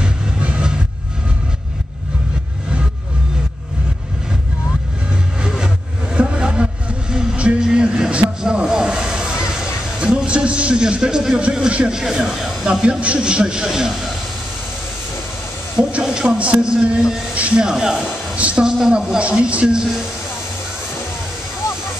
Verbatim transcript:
Dzień Zaslawa. W nocy z trzydziestego pierwszego sierpnia na pierwszego września pociąg pancerny Śmiał stanął na bocznicy